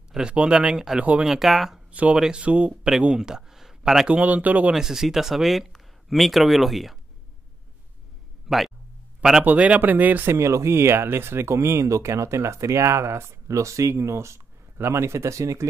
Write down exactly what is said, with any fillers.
Respóndanle al joven acá sobre su pregunta. ¿Para qué un odontólogo necesita saber microbiología? Bye. Para poder aprender semiología, les recomiendo que anoten las triadas, los signos, las manifestaciones clínicas